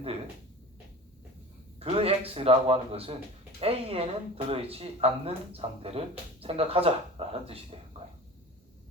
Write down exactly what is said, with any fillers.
그 x라고 하는 것은 A에는 들어있지 않는 상태를 생각하자라는 뜻이 되는 거예요.